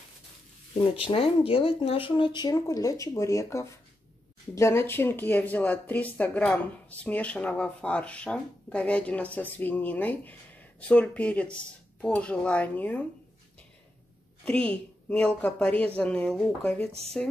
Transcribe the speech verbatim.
И начинаем делать нашу начинку для чебуреков. Для начинки я взяла триста грамм смешанного фарша, говядина со свининой, соль, перец по желанию, три мелко порезанные луковицы,